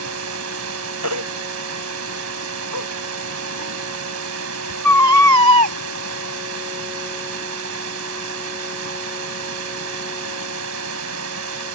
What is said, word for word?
(no speech)